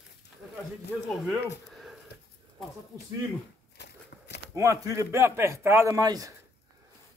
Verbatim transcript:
A gente resolveu passar por cima. Uma trilha bem apertada, mas